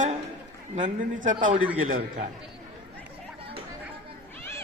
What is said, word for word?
नंदिनीच्या तावडीत गेल्यावर काय